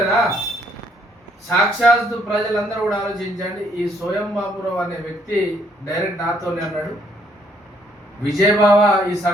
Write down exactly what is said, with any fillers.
సాక్షాత్తు ప్రజలందరూ కూడా ఆలోచించండి. ఈ స్వయంబాబురావు అనే వ్యక్తి డైరెక్ట్ నాతోనే అన్నాడు, విజయబావ ఈ